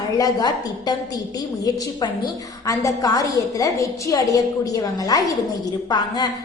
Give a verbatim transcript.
அழகா திட்டம் தீட்டி முயற்சி பண்ணி அந்த காரியத்துல வெற்றி அடையக்கூடியவங்களா இவங்க இருப்பாங்க.